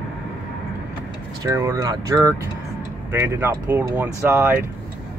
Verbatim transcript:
Steering wheel did not jerk. Van did not pull to one side.